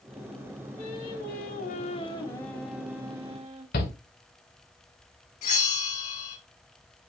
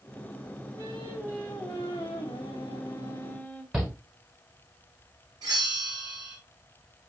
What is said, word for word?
(no speech)